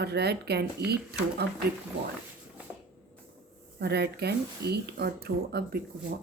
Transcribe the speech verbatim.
A rat can eat through a brick wall. A rat can eat or throw a brick wall.